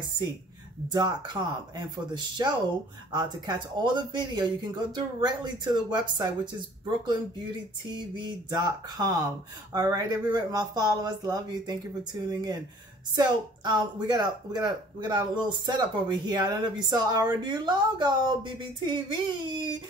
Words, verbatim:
C dot com. And for the show, uh, to catch all the video, you can go directly to the website, which is Brooklyn Beauty T V dot com. All right, everybody, my followers, love you. Thank you for tuning in. So um, we got a we got a we got a little setup over here. I don't know if you saw our new logo, B B T V.